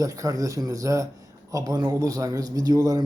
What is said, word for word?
kardeşinize abone olursanız, videolarımı